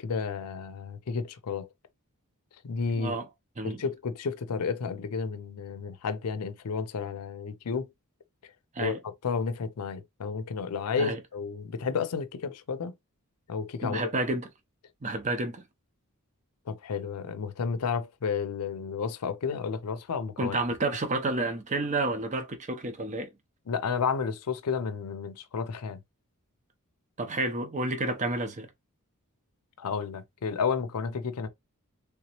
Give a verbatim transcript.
كده كيكة شوكولاتة دي. اه كنت جميل. شفت كنت شفت طريقتها قبل كده من من حد يعني انفلونسر على يوتيوب، اي وجربتها ونفعت معايا. أو ممكن أقول لو عايز، اي أو بتحب أصلا الكيكة بالشوكولاتة أو كيكة عموما. بحبها جدا، بحبها جدا. طب حلو، مهتم تعرف ال- الوصفة أو كده؟ أقول لك الوصفة أو كنت مكونات. عملتها بشوكولاته النوتيلا ولا دارك شوكليت ولا ايه؟ لا، أنا بعمل الصوص كده من من شوكولاتة خام. طب حلو، قول لي كده بتعملها ازاي. هقول لك الأول مكونات الكيكة.